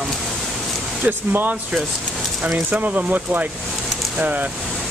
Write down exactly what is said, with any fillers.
Um, just monstrous. I mean, some of them look like uh,